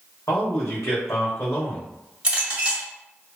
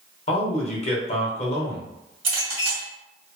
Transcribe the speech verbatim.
How will you get back alone?